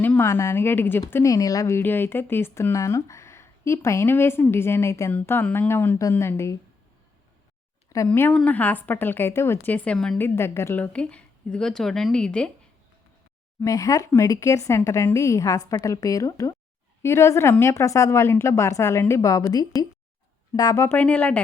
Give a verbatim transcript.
మా నాన్నగారికి చెప్తూ నేను ఇలా వీడియో అయితే తీస్తున్నాను. ఈ పైన వేసిన డిజైన్ అయితే ఎంతో అందంగా ఉంటుందండి. రమ్య ఉన్న హాస్పిటల్కి అయితే వచ్చేసామండి దగ్గరలోకి. ఇదిగో చూడండి, ఇదే మెహర్ మెడికేర్ సెంటర్ అండి ఈ హాస్పిటల్ పేరు. ఈరోజు రమ్య ప్రసాద్ వాళ్ళ ఇంట్లో బారసాలండి బాబుది. డాబా పైన ఇలా